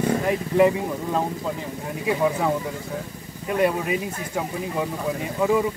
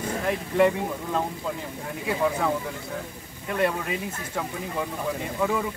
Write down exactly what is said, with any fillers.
tight ग्ल्याबिङहरू लाउनु पर्ने हुन्छ नि के खर्च आउँदो रहेछ त्यसलाई अब रेलिङ सिस्टम पनि गर्नुपर्ने अरू अरू